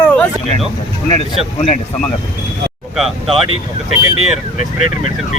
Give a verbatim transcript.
ఉండండి ఉండండి సమంగా ఒక థర్డ్ ఒక సెకండ్ ఇయర్ రెస్పిరేటరీ మెడిసిన్